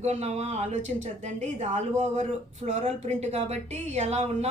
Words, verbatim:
కొన్నామా ఆలోచించొద్దండి. ఇది all over floral print కాబట్టి ఎలా ఉన్నా